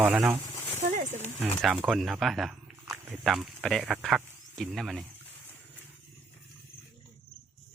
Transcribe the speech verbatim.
พอแล้วเนาะพอแล้วสิอืมสามคนนะป้าจ้ะไปตำไปแดะคักๆกินได้มาเนี่ย